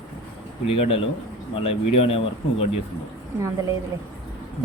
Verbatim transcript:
ఉల్లిగడ్డలు మళ్ళీ వీడియో అనే వరకు నువ్వు కట్ చేస్తున్నావు. అంత లేదులే.